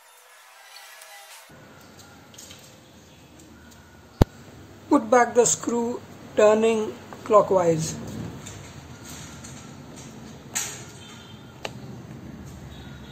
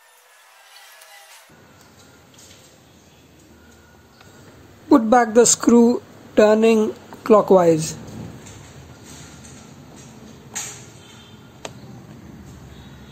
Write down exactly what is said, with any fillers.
Put back the screw turning clockwise.